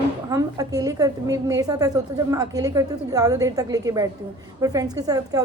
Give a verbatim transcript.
हम अकेले करते मेरे साथ ऐसा होता है, जब मैं अकेले करती हूँ तो ज़्यादा देर तक लेके बैठती हूँ, पर फ्रेंड्स के साथ क्या